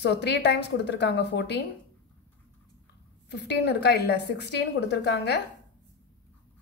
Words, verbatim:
So three times கொடுத்திருக்காங்க fourteen. fifteen இருக்கா இல்ல sixteen கொடுத்திருக்காங்க.